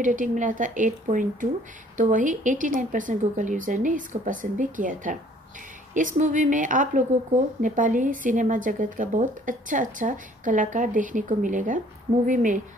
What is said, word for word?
Rating मिला था eight point two, तो वही नवासी परसेंट गूगल यूज़र ने इसको पसंद भी किया था। इस मूवी में आप लोगों को नेपाली सिनेमा जगत का बहुत अच्छा अच्छा कलाकार देखने को मिलेगा। मूवी में